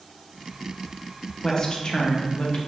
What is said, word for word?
West Turn looked